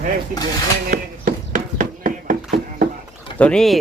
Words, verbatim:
ตัวนี้